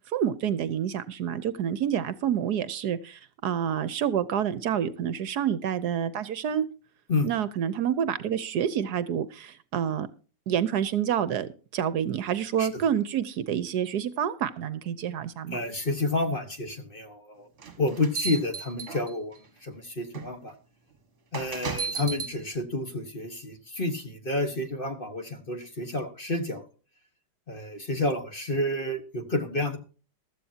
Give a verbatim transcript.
父母对你的影响是吗？就可能听起来父母也是啊、呃受过高等教育，可能是上一代的大学生，嗯。那可能他们会把这个学习态度呃言传身教的教给你，还是说是的。更具体的一些学习方法呢？你可以介绍一下吗？呃，学习方法其实没有，我不记得他们教过我们什么学习方法。呃，他们只是督促学习，具体的学习方法，我想都是学校老师教的。呃，学校老师有各种各样的